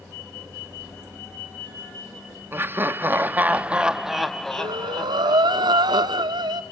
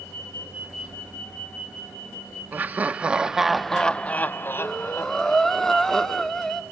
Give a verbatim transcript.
(no speech)